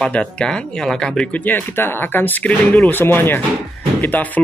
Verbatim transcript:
padatkan. Ya, langkah berikutnya kita akan screening dulu semuanya. Kita